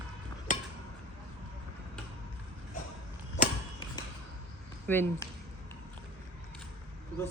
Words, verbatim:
Win.